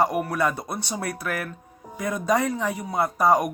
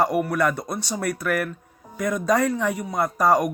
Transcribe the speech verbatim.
tao mula doon sa may tren, pero dahil nga yung mga tao